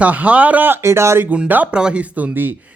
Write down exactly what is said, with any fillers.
Sahara ఎడారి గుండా ప్రవహిస్తుంది.